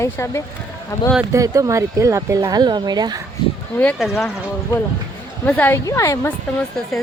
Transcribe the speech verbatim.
હિસાબે આ બધા તો મારી પહેલાં પહેલાં હાલવા મળ્યા. હું એક જ વાહ બોલો મજા આવી ગયું. આ મસ્ત મસ્ત છે